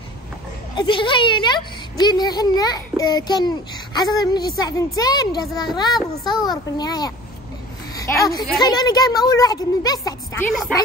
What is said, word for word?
تخيلوا جينا احنا كان عشان بنجي الساعة اثنتين نجهز الأغراض ونصور في النهاية. تخيلوا أنا قايمة أول واحدة من البيت الساعة تسعة.